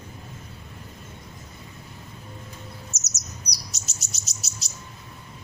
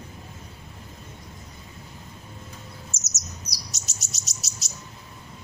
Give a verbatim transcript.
(no speech)